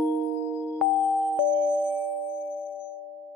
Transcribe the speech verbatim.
(no speech)